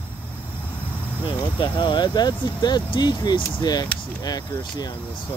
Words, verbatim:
Man, what the hell? That that's that decreases the accuracy on this phone.